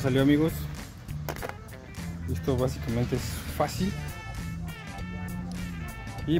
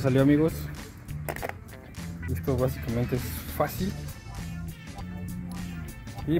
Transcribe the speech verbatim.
Salió, amigos. Esto básicamente es fácil. Y